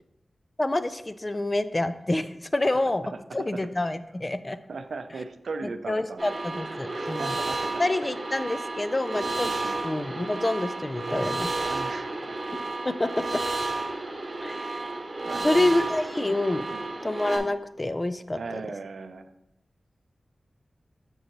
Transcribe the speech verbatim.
まで敷き詰めてあって、それをひとりで食べて、一人めっちゃ美味しで食べた。かったです。うん。ふたりで行ったんですけど、ま、ちょうん、ほとんどひとりで食べました。それぐらい、うん、止まらなくて美味しかったです。ええ。